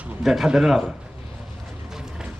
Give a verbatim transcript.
일단 다 내려놔봐.